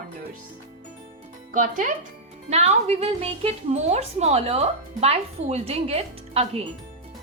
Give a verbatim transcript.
corners. Got it? Now we will make it more smaller by folding it again.